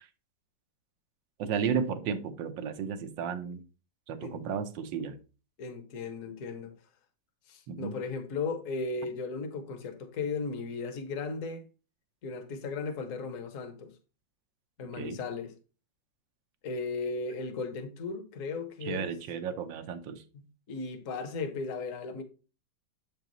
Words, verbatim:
O sea, libre por tiempo, pero pues las sillas sí estaban, o sea, tú En- comprabas tu silla. Entiendo, entiendo. No, por Ujú. ejemplo, eh, yo el único concierto que he ido en mi vida así grande de un artista grande fue el de Romeo Santos, en Ok, Manizales. Eh, el Golden Tour, creo que chévere, es. chévere, Romeo Santos. Y parce, pues a ver, a la